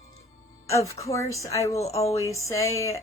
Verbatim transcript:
Of course, I will always say